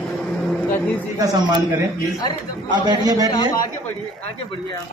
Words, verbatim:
किसी का सम्मान करें प्लीज। आप बैठिए बैठिए आगे बढ़िए आगे बढ़िए आप।